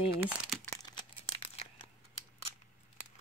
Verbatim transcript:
these.